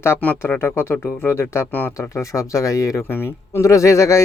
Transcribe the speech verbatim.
তাপমাত্রাটা কতটুকু, রোদের তাপমাত্রাটা সব জায়গায় এরকমই। বন্ধুরা যে জায়গায়